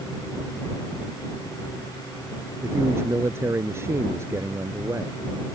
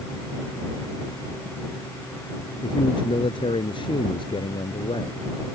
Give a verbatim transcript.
A huge military machine is getting underway.